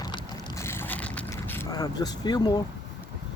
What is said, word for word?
I have just few more